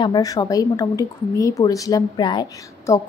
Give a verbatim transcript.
আমরা সবাই মোটামুটি ঘুমিয়েই পড়েছিলাম প্রায়। তখন